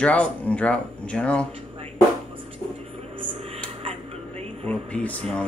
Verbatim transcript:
Drought and drought in general. World peace and all